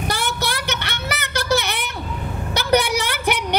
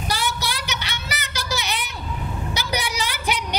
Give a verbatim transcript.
ต่อกรกับอำนาจตัวเองต้องเดือดร้อนเช่นนี้